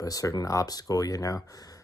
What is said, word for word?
a certain obstacle, you know.